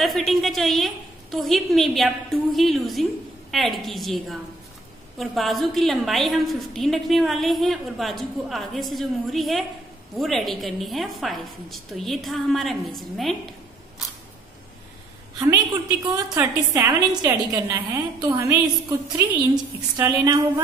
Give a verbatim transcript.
Fitting का चाहिए तो हिप में भी आप टू ही लूजिंग ऐड कीजिएगा। और बाजू की लंबाई हम फिफ्टीन रखने वाले हैं और बाजू को आगे से जो मोहरी है वो रेडी करनी है फाइव इंच। तो ये था हमारा मेजरमेंट। हमें कुर्ती को थर्टी सेवन इंच रेडी करना है तो हमें इसको थ्री इंच एक्स्ट्रा लेना होगा।